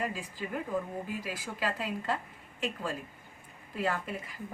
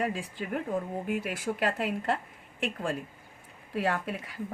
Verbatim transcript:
Distribute, और वो भी रेशो क्या था इनका, इक्वली। तो यहाँ पे लिखा है